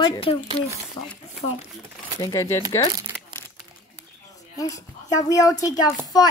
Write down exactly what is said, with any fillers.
What did we fall? Think I did good? Yes. Yeah, we all take our fight.